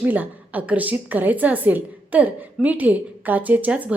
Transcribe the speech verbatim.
लक्ष्मीला आकर्षित करायचं असेल तर मीठ हे काचेच्याच